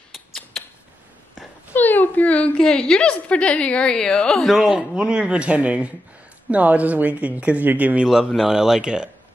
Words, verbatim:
I hope you're okay. You're just pretending, aren't you? No, what are you pretending? No, I was just winking because you're giving me love now and I like it.